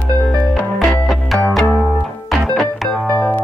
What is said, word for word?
(no speech)